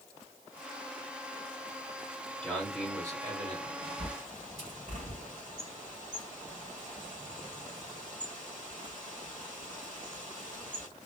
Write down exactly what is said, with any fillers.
John Dean was evident.